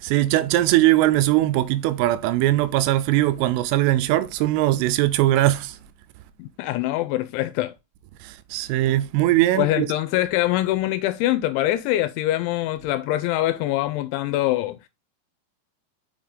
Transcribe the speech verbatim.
Sí, cha- chance yo igual me subo un poquito para también no pasar frío cuando salga en shorts, unos dieciocho grados. Ah, no, perfecto. Sí, muy bien, Pues pues entonces quedamos en comunicación, ¿te parece? Y así vemos la próxima vez cómo va mutando